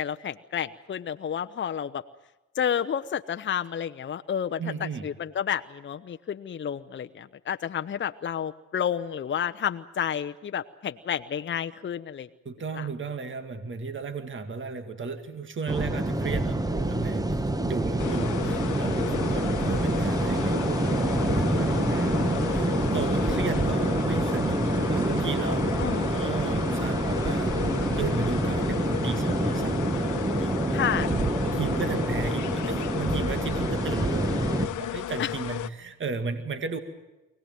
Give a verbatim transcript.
เราแข็งแกร่งขึ้นเนาะ เพราะว่าพอเราแบบเจอพวกสัจธรรม อะไรอย่างเงี้ยว่า เออ วัฏจักรชีวิตมันก็แบบนี้เนาะ มีขึ้นมีลง อะไรอย่างเงี้ย มันก็อาจจะทำให้แบบเราปลง หรือว่าทำใจที่แบบแข็งแกร่งได้ง่ายขึ้น อะไรอย่างงีถู้กตหรือเปล่า? ้อง ๆ เลยครับ เหมือน เหมือนที่ตอนแรกคุณถามตอนแรกเลย โอ้โฮ ตอน ช ช่วงแรก ๆ ก็อาจจะเครียดเนาะ แบบไปดู ดูเรื่องที่เรารู้สึกว่า เออ เป็นงาน อะไรอย่างเงี้ย มัน เราก็เครียด เราไม่สนุก บางทีเราก็อุตส่าห์แบบว่าตื่นมาดูข่าวเนี่ยตี สอง ตี สาม ค่ะ บางทีมันก็ดันแพ้อีก บางที บางทีพระอาทิตย์เราจะตื่นมาดู เฮ้ย แต่จริง ๆ มัน เอ่อ มัน มันก็ดู